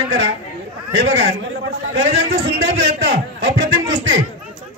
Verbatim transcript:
करा। हे बघा कर्जतचा सुंदर प्रयत्न, अप्रतिम कुस्ती।